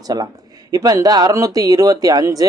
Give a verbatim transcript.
சொல்லலாம். இப்போ இந்த அறுநூற்றி இருபத்தி அஞ்சு